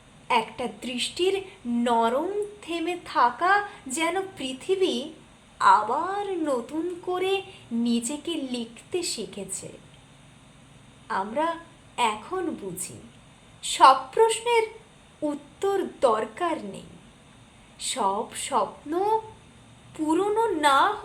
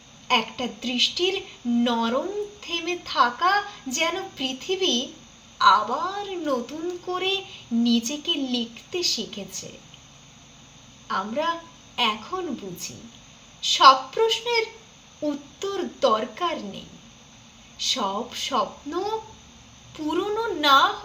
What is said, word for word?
একটা দৃষ্টির নরম থেমে থাকা যেন পৃথিবী আবার নতুন করে নিজেকে লিখতে শিখেছে। আমরা এখন বুঝি সব প্রশ্নের উত্তর দরকার নেই, সব স্বপ্ন পুরনো না